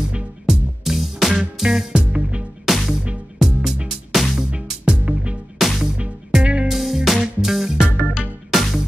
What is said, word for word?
(no speech)